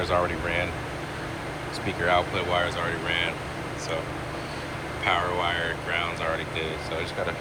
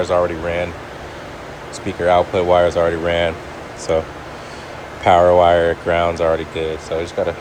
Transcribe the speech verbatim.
already ran. Speaker output wires already ran. So power wire, ground's already good. So I just gotta